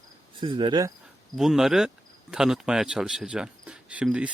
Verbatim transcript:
sizlere bunları tanıtmaya çalışacağım. Şimdi